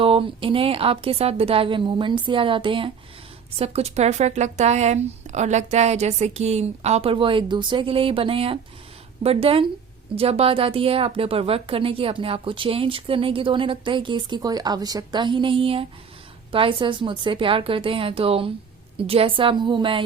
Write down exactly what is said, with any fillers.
तो इन्हें आपके साथ बिताए हुए मोमेंट्स याद आते हैं, सब कुछ परफेक्ट लगता है और लगता है जैसे कि आप और वो एक दूसरे के लिए ही बने हैं। बट देन जब बात आती है अपने ऊपर वर्क करने की, अपने आप को चेंज करने की, तो उन्हें लगता है कि इसकी कोई आवश्यकता ही नहीं है। पाइसेस मुझसे प्यार करते हैं तो जैसा हूं मैं